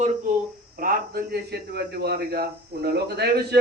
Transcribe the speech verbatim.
వరకు ప్రార్థన చేసేటువంటి వారిగా ఉండాలి. ఒక దైవ